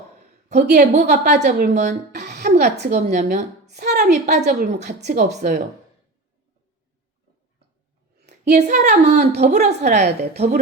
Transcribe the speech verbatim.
거기에 뭐가 빠져불면 아무 가치가 없냐면 사람이 빠져불면 가치가 없어요. 이게 사람은 더불어 살아야 돼. 더불어